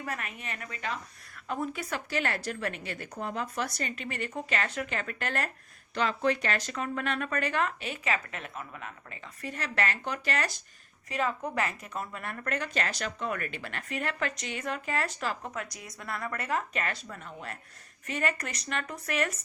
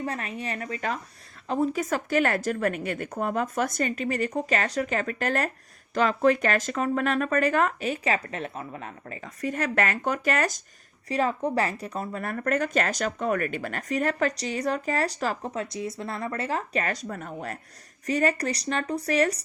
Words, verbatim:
बनाई है ना बेटा, अब उनके सबके लेजर बनेंगे। देखो अब आप फर्स्ट एंट्री में देखो कैश और कैपिटल है, तो आपको एक कैश अकाउंट बनाना पड़ेगा, एक कैपिटल अकाउंट बनाना पड़ेगा। फिर है बैंक और कैश, फिर आपको बैंक अकाउंट बनाना पड़ेगा, कैश आपका ऑलरेडी बना है। फिर है परचेज और कैश, तो आपको परचेज बनाना पड़ेगा, कैश बना हुआ है। फिर है कृष्णा टू सेल्स,